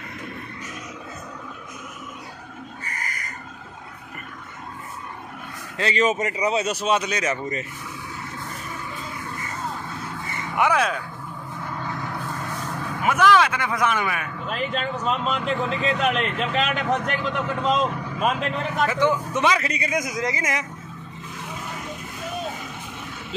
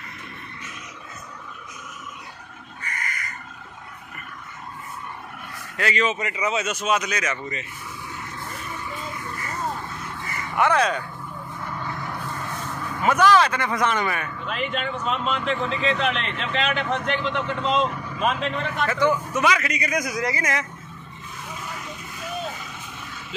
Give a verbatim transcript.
एक ये ऑपरेटर है भाई जो स्वाद ले रहा पूरे आ रहा है मजा आया इतने फसाने में भाई जाने फसवा मानते को नहीं ताले जब कहते फंस जाएगी मतलब कटवाओ मानते नहीं मेरे काट तो तुम्हार खड़ी कर दे रहेगी ना